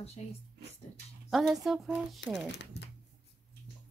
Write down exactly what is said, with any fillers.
Crochet stitches. Oh, that's so precious.